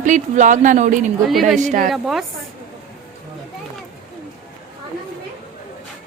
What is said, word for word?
complete ವ್ಲಾಗ್ನ ನೋಡಿ ನಿಮಗೂ ಕೂಡ ಇಷ್ಟ ಬಾಸ್